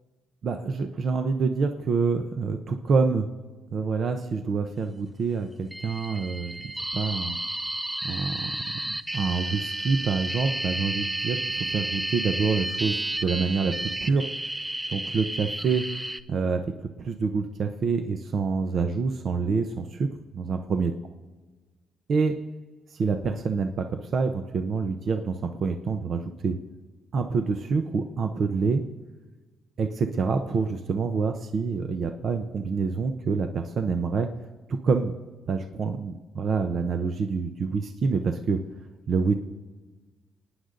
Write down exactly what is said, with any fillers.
Bah, je j'ai envie de dire que, heu, tout comme, heu, voilà, si je dois faire goûter à quelqu'un, heu, je ne sais pas, un un un whisky par exemple, bah, j'ai envie de dire qu'il faut faire goûter d'abord la chose de la manière la plus pure. Donc le café, heu, avec le plus de goût de café et sans ajout, sans lait, sans sucre, dans un premier temps. Et si la personne n'aime pas comme ça, éventuellement lui dire dans un premier temps de rajouter un peu de sucre ou un peu de lait et cetera, pour justement voir si, heu, il y a pas une combinaison que la personne aimerait. Tout comme, bah, je prends, voilà, l'analogie du du whisky, mais parce que le whis